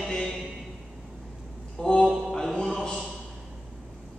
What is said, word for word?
o algunos